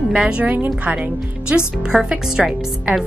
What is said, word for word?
measuring and cutting, just perfect stripes every